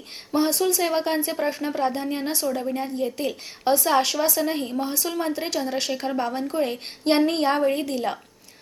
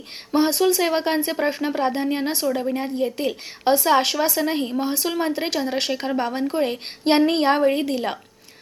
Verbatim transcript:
महसूल सेवकांचे प्रश्न प्राधान्याने सोडविण्यात येतील असं आश्वासनही महसूल मंत्री चंद्रशेखर बावनकुळे यांनी यावेळी दिलं.